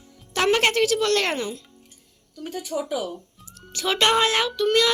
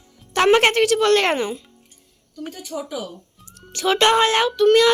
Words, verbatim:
তো আমাকে এত কিছু বললে কেন? তুমি তো ছোট ছোট হলেও তুমিও